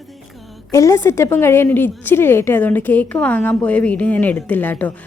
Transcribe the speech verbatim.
എല്ലാ സെറ്റപ്പും കഴിയാൻ ഒരു ഇച്ചിരി ലേറ്റ് ആയതുകൊണ്ട് കേക്ക് വാങ്ങാൻ പോയ വീഡിയോ ഞാൻ എടുത്തില്ല കേട്ടോ.